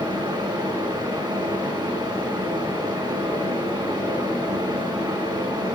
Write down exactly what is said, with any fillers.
(no speech)